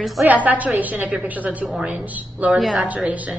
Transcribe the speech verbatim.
Oh yeah, saturation if your pixels are too orange. Lower the yeah. saturation.